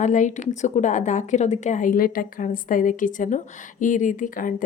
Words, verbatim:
ಆ ಲೈಟಿಂಗ್ಸು ಕೂಡ ಅದು ಹಾಕಿರೋದಕ್ಕೆ ಹೈಲೈಟ್ ಆಗಿ ಕಾಣಿಸ್ತಾ ಇದೆ ಕಿಚನು ಈ ರೀತಿ ಕಾಣ್ತಾ